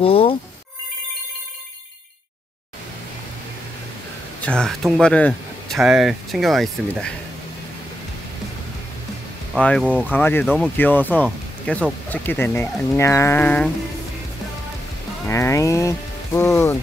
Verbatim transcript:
자, 통발은 잘 챙겨가 있습니다. 아이고, 강아지 너무 귀여워서 계속 찍게 되네. 안녕. 아이, 분.